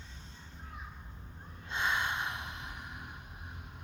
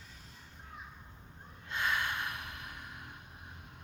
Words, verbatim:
(no speech)